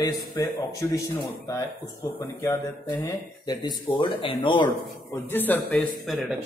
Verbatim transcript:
इस पे ऑक्सीडेशन होता है उसको अपन क्या देते हैं, दैट इज कॉल्ड एनोड। और जिस सरफेस पे रिडक्शन